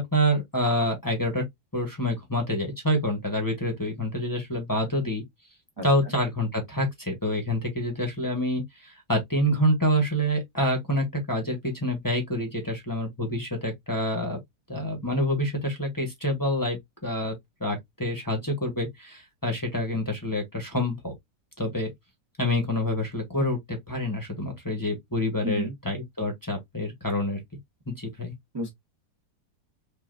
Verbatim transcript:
আপনার আ এগারো টার সময় ঘুমাতে যাই। ছয় ঘন্টা। তার ভিতরে দুই ঘন্টা যদি আসলে বাদও দিই, তাও আচ্ছা। চার ঘন্টা থাকছে। তো এখান থেকে যদি আসলে আমি আ তিন ঘন্টাও আসলে আ কোন একটা কাজের পেছনে ব্যয় করি, যেটা আসলে আমার ভবিষ্যতে একটা আ মানে ভবিষ্যতে আসলে একটা স্টেবল লাইফ আ রাখতে সাহায্য করবে। আ সেটা কিন্তু আসলে একটা সম্ভব। তবে আমি কোনভাবে আসলে করে উঠতে পারি না শুধুমাত্র এই যে পরিবারের হুম। দায়িত্ব আর চাপের কারণে আরকি। জি ভাই। বুঝ